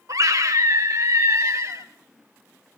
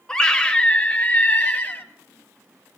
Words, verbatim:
(no speech)